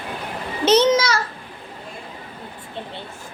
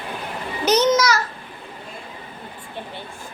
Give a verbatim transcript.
Din na.